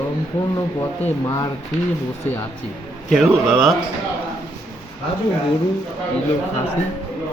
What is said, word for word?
সম্পূর্ণ পথে মার খেয়ে বসে আছি। কেন বাবা? খাবো গরু, এলো খাসি।